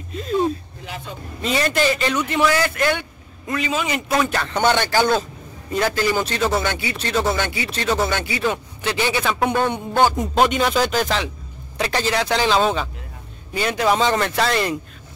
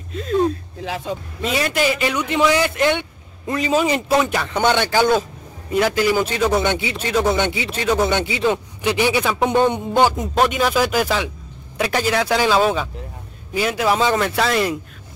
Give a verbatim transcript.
Mi gente, el último es el un limón en concha. Vamos a arrancarlo. Mira este limoncito con granquito, con granquito, con granquito. Se tiene que zampar un, un potinazo de esto de sal. Tres cachetas de sal en la boca. Mi gente, vamos a comenzar en